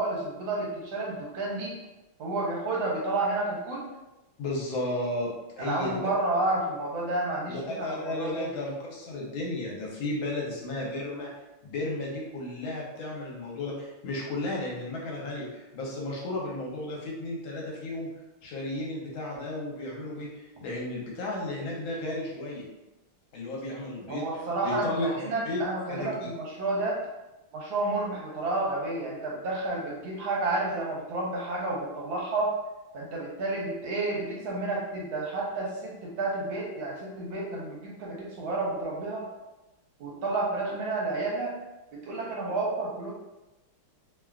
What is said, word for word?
خالص البيضه اللي بتتشرب الدكان دي هو بياخدها بيطلع منها كتكوت. بالظبط. انا اول هي مره اعرف الموضوع ده، ما عنديش لا فكره عن لا لا الموضوع لا ده. ده مكسر الدنيا. ده في بلد اسمها بيرما. بيرما دي كلها بتعمل الموضوع ده، مش كلها لان المكنه غاليه، بس مشهوره بالموضوع ده. في اتنين تلاته فيهم شاريين البتاع ده وبيعملوا بيه، لان البتاع اللي هناك ده غالي شويه، اللي هو بيعمل هو البيض بصراحه بيطلع بيمكنك، انا البيض بكلمك في كتاكيت. المشروع ده مشروع مربح بطريقه غبيه. انت بتدخل بتجيب حاجه عارف زي ما بتربي حاجه وبتطلعها، فانت بالتالي بت ايه بتكسب منها كتير. ده حتى الست بتاعت البيت، يعني ست البيت لما بتجيب كتاكيت صغيره وبتربيها وتطلع فراخ منها لعيالها، بتقول لك انا بوفر فلوس.